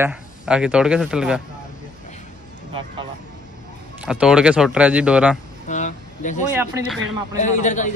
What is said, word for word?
आके तोड़ के सुट लगा तोड़ के सुट रहा जी डोरा।